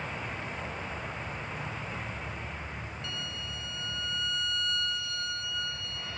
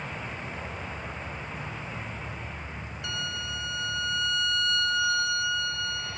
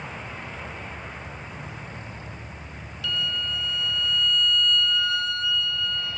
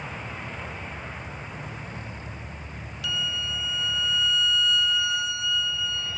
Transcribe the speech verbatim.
(no speech)